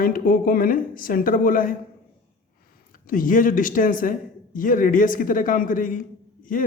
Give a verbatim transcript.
Point ओ को मैंने centre बोला है, तो ये जो डिस्टेंस है ये रेडियस की तरह काम करेगी। ये